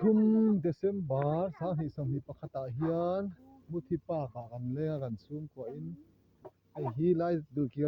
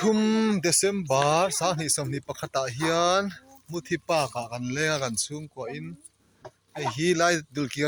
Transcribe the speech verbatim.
thum December sa ni somni pakhata hian muthi pa ka kan lenga kan chung ko in hei hi lai dulki